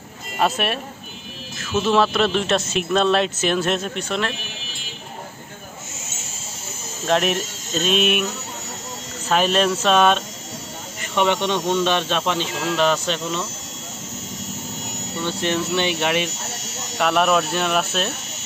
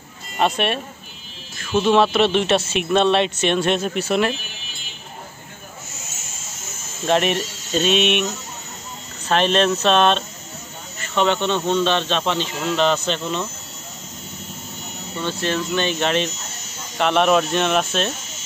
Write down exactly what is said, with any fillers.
আছে, শুধুমাত্র দুইটা সিগন্যাল লাইট চেঞ্জ হয়েছে পিছনের। গাড়ির রিং, সাইলেন্সার সব এখনো হুন্ডার, জাপানিজ হুন্ডা আছে, এখনো কোনো চেঞ্জ নেই। গাড়ির কালার অরিজিনাল আছে।